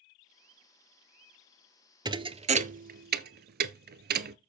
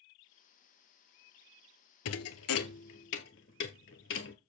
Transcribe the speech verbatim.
(no speech)